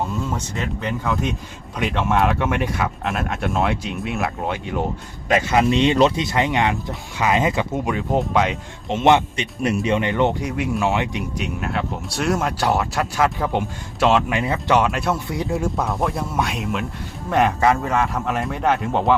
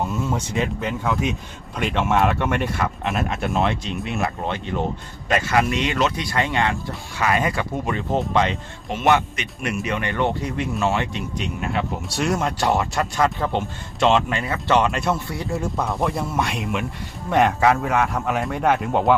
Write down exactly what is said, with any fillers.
ของ Mercedes-Benz เขาที่ผลิตออกมาแล้วก็ไม่ได้ขับอันนั้นอาจจะน้อยจริงวิ่งหลักร้อยกิโลแต่คันนี้รถที่ใช้งานจะขายให้กับผู้บริโภคไปผมว่าติดหนึ่งเดียวในโลกที่วิ่งน้อยจริงๆนะครับผมซื้อมาจอดชัดๆครับผมจอดไหนนะครับจอดในช่องฟีดด้วยหรือเปล่าเพราะยังใหม่เหมือนแหมการเวลาทำอะไรไม่ได้ถึงบอกว่า